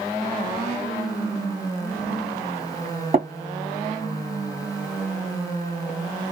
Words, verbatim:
(no speech)